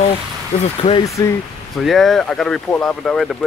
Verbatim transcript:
This is crazy. So yeah, I gotta report live and direct.